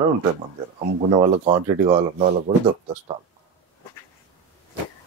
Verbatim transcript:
ఉంటాయి మన దగ్గర. అమ్ముకునే వాళ్ళకి క్వాంటిటీ కావాలన్న వాళ్ళకి కూడా దొరుకుతుంది స్టాక్.